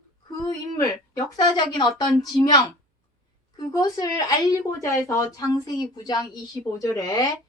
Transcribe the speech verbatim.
그 인물, 역사적인 어떤 지명, 그것을 알리고자 해서 창세기 구 장 이십오 절에